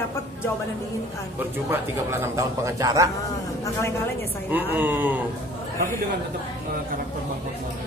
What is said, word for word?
dapat jawaban yang diinginkan. Percuma tiga puluh enam tahun pengacara. Nah, kaleng-kaleng ya saya. Mm -hmm. Tapi dengan tetap uh, karakter Bang Hotman.